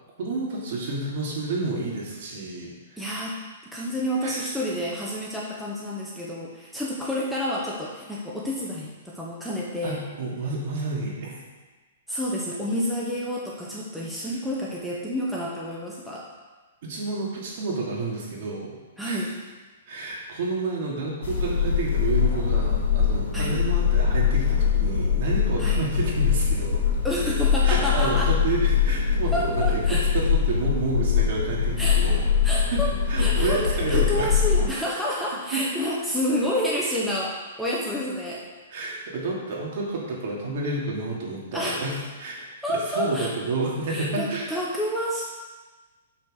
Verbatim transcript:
子供たちと一緒に楽しむでもいいですし。いやー、完全に私一人で始めちゃった感じなんですけど、ちょっとこれからはちょっとなんかお手伝いとかも兼ねて、あ、もうままさに。そうですね、お水あげようとかちょっと一緒に声かけてやってみようかなって思いました。はうちもあのプチトマトがあるんですけど、い。この前の学校から帰ってきた上の子があのはい。食べ回って入ってきた時に何かを食べてたんですけど、あのこうやってトマトをなんか一つか取ってもぐもぐしながら帰ってきて、おやつかよとか。たくましい。すごいヘルシーなおやつですね。だって赤かったから食べれるかなと思ったら、そうだけど、たくまし